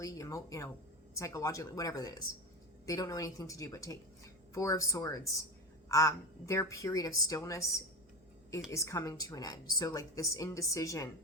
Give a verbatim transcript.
emo you know, psychologically, whatever that is. They don't know anything to do but take. Four of Swords. Um, their period of stillness is, is coming to an end. So like this indecision